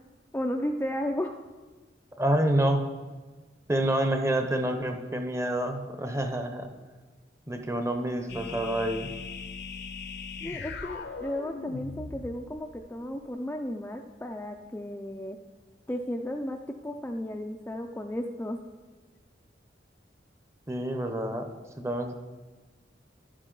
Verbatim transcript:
¿O no viste algo? Ay, no. Sí, no, imagínate, no, qué, qué miedo de que uno me disfrazado ahí. Sí, es que luego también dicen que según como que toman forma animal para que te sientas más tipo familiarizado con estos. Sí, ¿verdad? Sí, también